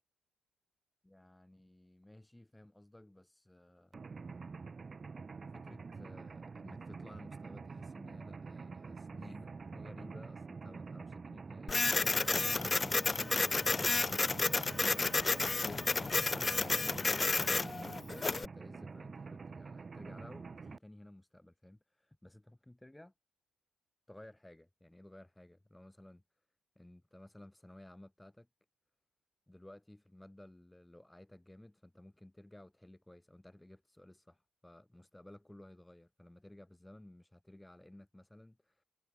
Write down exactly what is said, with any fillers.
يعني ماشي فاهم قصدك، بس آه، فكرة آه، إنك تطلع للمستقبل تحس إن هي لأ، يعني حاسس إن هي غريبة. أصل أنت ما تعرفش الدنيا فيها إيه، أنت إيه الذكرى اللي أنت حابب ترجع لها ترجع لها وتيجي تاني هنا المستقبل، فاهم؟ بس أنت ممكن ترجع تغير حاجة. يعني إيه تغير حاجة؟ لو مثلا أنت مثلا في الثانوية عامة بتاعتك دلوقتي في المادة اللي وقعتك جامد، فانت ممكن ترجع وتحل كويس، او انت عارف اجابة السؤال الصح، فمستقبلك كله هيتغير. فلما ترجع بالزمن مش هترجع على انك مثلا